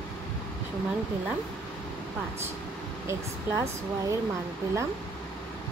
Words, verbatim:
সমান পেলাম পাঁচ। এক্স প্লাস ওয়াই এর মান পেলাম